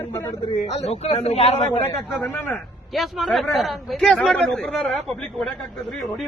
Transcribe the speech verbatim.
ಮಾತಾಡ್ತೀರಿ ಕೇಸ್ ಮಾಡ್ಬೇಕು ಪಬ್ಲಿಕ್ ಹೊಡ್ಯಾಕ್ ಆಗ್ತದ್ರಿ.